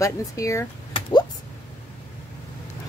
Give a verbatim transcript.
buttons here. Whoops.